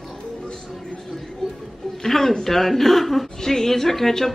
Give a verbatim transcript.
I'm done. She eats her ketchup